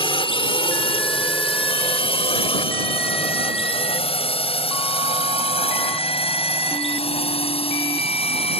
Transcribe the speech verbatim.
(no speech)